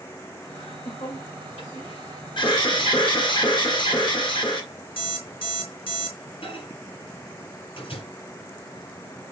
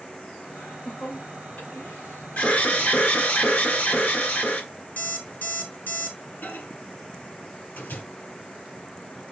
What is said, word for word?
(no speech)